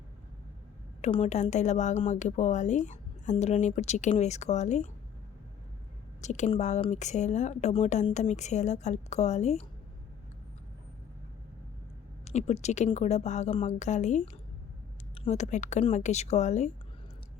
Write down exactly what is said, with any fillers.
Tomato అంతా ఇలా బాగా మగ్గిపోవాలి. అందులోనే ఇప్పుడు చికెన్ వేసుకోవాలి. చికెన్ బాగా మిక్స్ అయ్యేలా, టొమాటో అంతా మిక్స్ అయ్యేలా కలుపుకోవాలి. ఇప్పుడు చికెన్ కూడా బాగా మగ్గాలి. మూత పెట్టుకొని మగ్గించుకోవాలి.